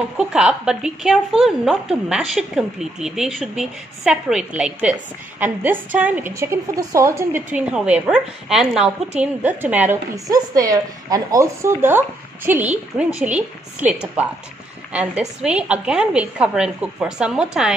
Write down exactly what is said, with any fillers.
cook up, but be careful not to mash it completely. They should be separate like this. And this time you can check in for the salt in between, however, and now put in the tomato pieces there and also the chili, green chili, slit apart. And this way again we'll cover and cook for some more time.